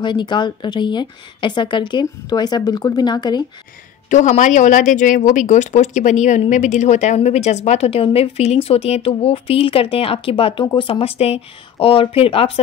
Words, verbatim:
है निकाल रही हैं ऐसा करके, तो ऐसा बिल्कुल भी ना करें। तो हमारी औलादें जो है वो भी गोश्त पोश्त की बनी है, उनमें भी दिल होता है, उनमें भी जज्बात होते हैं, उनमें भी फीलिंग्स होती हैं, तो वो फील करते हैं, आपकी बातों को समझते हैं और फिर आप